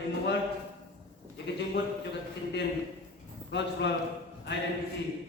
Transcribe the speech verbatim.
in the world, you can do what you can contain God's love, identity,